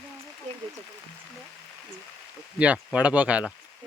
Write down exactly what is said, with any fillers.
या वडापाव खायला.